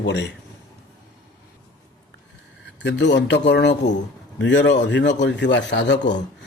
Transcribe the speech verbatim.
ପଡ଼େ। କିନ୍ତୁ ଅନ୍ତଃକରଣକୁ ନିଜର ଅଧୀନ କରିଥିବା ସାଧକ